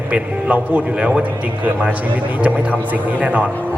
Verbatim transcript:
เป็นเราพูดอยู่แล้วว่าจริงๆเกิดมาชีวิตนี้จะไม่ทำสิ่งนี้แน่นอน